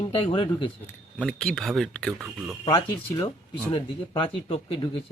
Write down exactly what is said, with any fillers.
তিনটায় ঘরে ঢুকেছে। মানে কিভাবে কেউ ঢুকলো? প্রাচীর ছিল পিছনের দিকে, প্রাচীর টপকে ঢুকেছে।